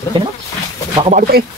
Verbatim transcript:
Ganun na. Baka maalo pa eh.